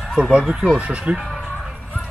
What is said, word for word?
For barbecue or shashlik?